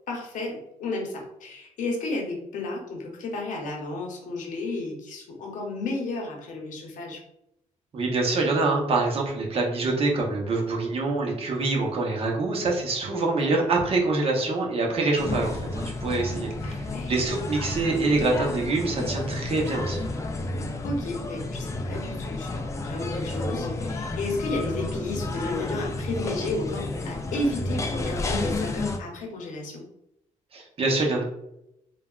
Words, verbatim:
Parfait, on aime ça. Et est-ce qu'il y a des plats qu'on peut préparer à l'avance, congelés et qui sont encore meilleurs après le réchauffage? Oui, bien sûr, il y en a, hein. Par exemple, les plats mijotés comme le bœuf bourguignon, les currys ou encore les ragoûts, ça c'est souvent meilleur après congélation et après réchauffage en fait, hein, tu pourrais essayer. Les Parfait. soupes mixées et les gratins de légumes, ça tient très bien aussi. OK, bah, écoute, je savais pas du tout, c'est vraiment une bonne chose. Et est-ce qu'il y a des épices ou des ingrédients à privilégier ou à éviter pour garder les saveurs après congélation? Bien sûr, il y en